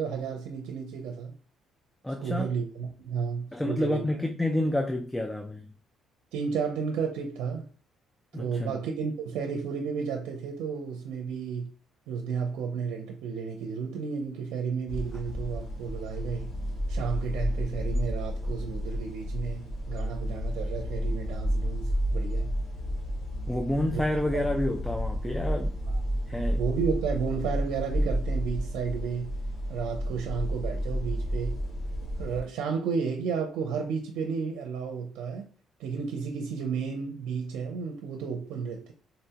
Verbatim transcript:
हजार से नीचे नीचे का था। अच्छा स्कूटर लिया। हाँ अच्छा, मतलब आपने कितने दिन का ट्रिप किया था आपने? तीन चार दिन का ट्रिप था। तो अच्छा बाकी दिन तो फेरी फूरी में भी जाते थे, तो उसमें भी उस दिन आपको अपने रेंट पे लेने की ज़रूरत नहीं है, क्योंकि फेरी में भी एक दिन तो आपको लगाएगा ही। शाम के टाइम पे फेरी में, रात को समुद्र के बीच में गाना बजाना चल रहा है फेरी में, डांस डूंस बढ़िया। वो बोन फायर वगैरह भी होता है वहाँ पे या है? वो भी होता है, बोन फायर वगैरह भी करते हैं बीच साइड में। रात को शाम को बैठ जाओ बीच पे। र- शाम को ये है कि आपको हर बीच पे नहीं अलाउ होता है, लेकिन किसी किसी जो मेन बीच है उन वो तो ओपन रहते हैं।